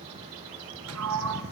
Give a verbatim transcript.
(no speech)